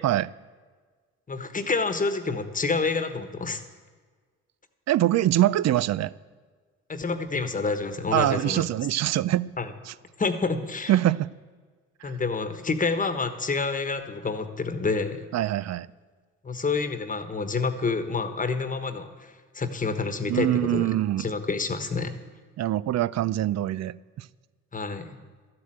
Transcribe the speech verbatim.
はい。吹き替えは正直もう違う映画だと思ってます。え、僕、字幕って言いましたよね。字幕って言いました。大丈夫です。あ、一緒ですよね。一緒ですよね。はい。でも、吹き替えはまあ違う映画だと僕は思ってるんで、はいはいはい。そういう意味で、まあ、もう字幕、まあ、ありのままの作品を楽しみたいってことで、字幕にしますね。いや、もうこれは完全同意で。はい。